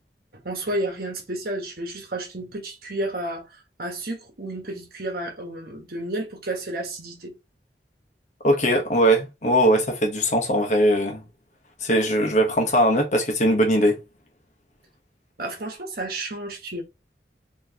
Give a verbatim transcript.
En soi, il y a rien de spécial, je vais juste rajouter une petite cuillère à à sucre ou une petite cuillère à heu, de miel pour casser l'acidité. OK, ouais. Oh ouais, ça fait du sens en vrai, heu, c'est je je vais prendre ça en note parce que c'est une bonne idée. Bah, franchement, ça change, tu